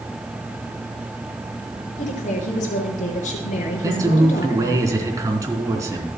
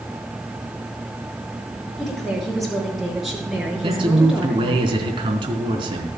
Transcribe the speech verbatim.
He declared he was willing David should marry his Benson own moved daughter. away as it had come towards him.